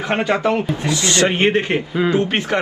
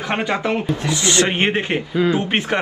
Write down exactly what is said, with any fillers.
खाना चाहता हूँ सर। ये देखे टू पीस का